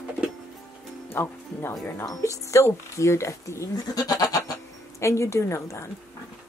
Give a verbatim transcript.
Oh, no, you're not. You're so cute, Ati. And you do know that.